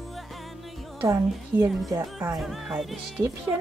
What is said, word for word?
Dann hier wieder ein halbes Stäbchen.